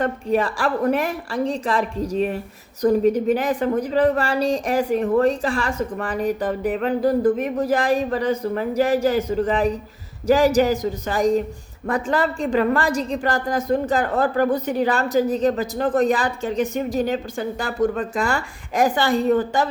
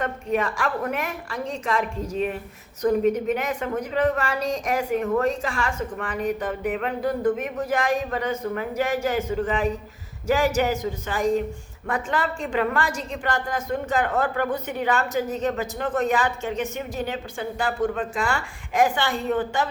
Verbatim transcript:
तब किया, अब उन्हें अंगीकार कीजिए। सुन विधि विनय समुझ प्रभु वाणी, ऐसे होई कहा सुखमानी। तब देवन दुंदुबी बुझाई, बरस सुमन जय जय सुर गाई, जय जय सुर साई। मतलब कि ब्रह्मा जी की प्रार्थना सुनकर और प्रभु श्री रामचंद्र जी के वचनों को याद करके शिव जी ने प्रसन्नता पूर्वक कहा, ऐसा ही हो। तब